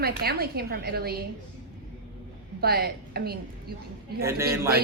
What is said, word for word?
My family came from Italy, but I mean, you, you have and to then be like